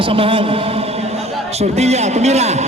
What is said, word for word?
Samahan. Surtilia, tumira.